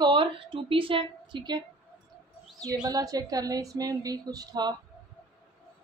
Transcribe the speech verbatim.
और to piece है, ठीक है। ये वाला चेक कर लें, इसमें भी कुछ था,